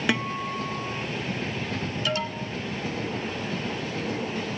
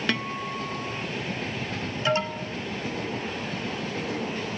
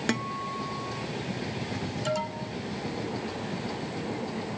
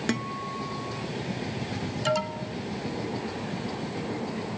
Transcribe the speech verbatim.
(no speech)